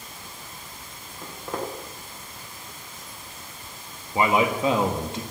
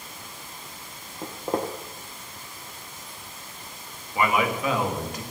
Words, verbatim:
White light fell.